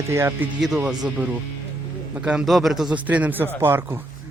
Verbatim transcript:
Я під'їду вас заберу. Ми кажемо, добре, то зустрінемося в парку.